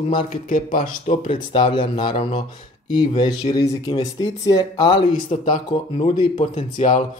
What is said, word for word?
market capa, što predstavlja naravno i veći rizik investicije, ali isto tako nudi potencijal